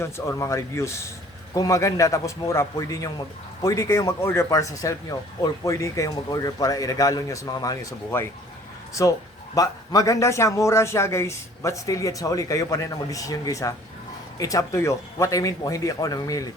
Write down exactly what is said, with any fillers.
or mga reviews. Kung maganda tapos mura, pwede nyo mag, pwede kayong mag-order para sa self nyo or pwede kayong mag-order para iregalo nyo sa mga mahal nyo sa buhay. So, ba, maganda siya, mura siya guys, but still yet sa huli, kayo pa rin ang mag-desisyon guys ha. It's up to you. What I mean po, hindi ako namimili.